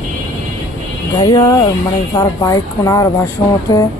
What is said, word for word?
গাড়িয়া মানে তার বাইক ওনার ভাষ্য মতে